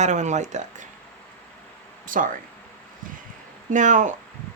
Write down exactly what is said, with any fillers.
Shadow and Light deck. Sorry. Now,